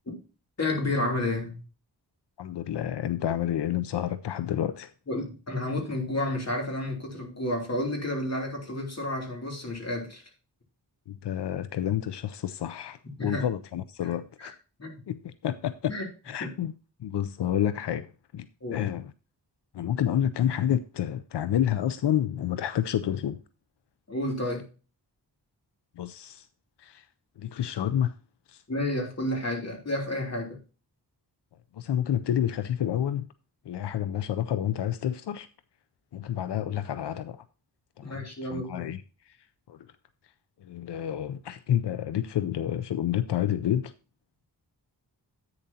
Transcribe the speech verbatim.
ايه يا كبير، عامل ايه؟ الحمد لله. انت عامل ايه؟ إيه اللي مسهرك لحد دلوقتي؟ قول- انا هموت من الجوع، مش عارف انام من كتر الجوع، فقول لي كده بالله عليك اطلب ايه بسرعه عشان بص مش قادر. انت كلمت الشخص الصح والغلط في نفس الوقت. بص هقول لك حاجه. قول. آه، انا ممكن اقول لك كام حاجه ت- تعملها اصلا وما تحتاجش تطلب. قول طيب. بص، ليك في الشاورما. ليا في كل حاجه، ليا في اي حاجه. بص انا ممكن ابتدي بالخفيف الاول، اللي هي حاجه ملهاش علاقه لو انت عايز تفطر. ممكن بعدها اقول لك على الغدا بقى. تمام، ماشي عشان يلا بقى بينا. ايه اقول لك. ال- انت ليك في ال- في الاومليت عادي البيض.